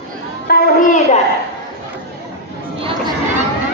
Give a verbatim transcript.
Tauhidan.